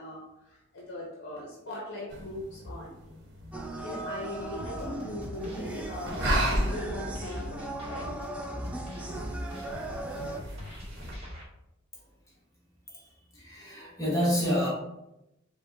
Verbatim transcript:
uh, the uh, spotlight moves on, then I I think the movie uh, really won't end. Yeah, that's uh,